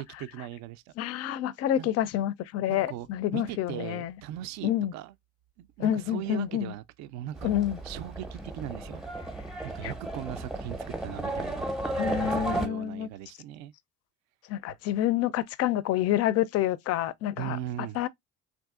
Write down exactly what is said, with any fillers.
劇的な映画でした。ああ、わかる気がします。それ、こう、なりますよね。見てて楽しいとか、うん、なんかそういうわけではなくて、もうなんか衝撃的なんですよ。なんかよくこんな作品作ったな、みたいな、そういうような映画でしたね。なんか自分の価値観がこう揺らぐというか、なんか、あた